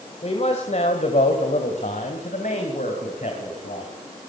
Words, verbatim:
We must now devote a little time to the main work of Kepler's line,